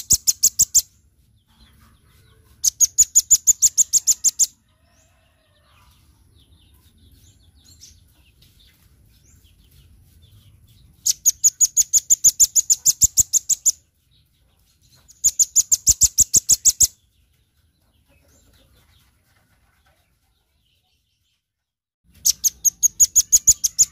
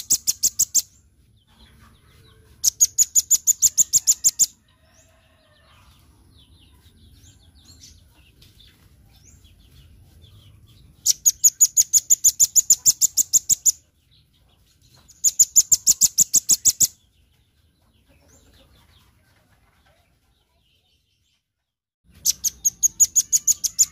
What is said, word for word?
(no speech)